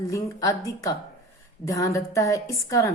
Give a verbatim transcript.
लिंग आदि का ध्यान रखता है। इस कारण